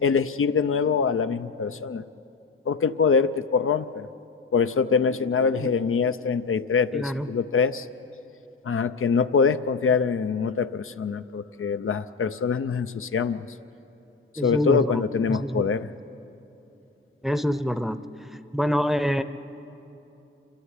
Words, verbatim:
elegir de nuevo a la misma persona, porque el poder te corrompe. Por eso te mencionaba el Jeremías treinta y tres, versículo tres, ah, que no podés confiar en otra persona, porque las personas nos ensuciamos, sobre todo verdad. Cuando tenemos Eso poder. Eso es verdad. Bueno, eh,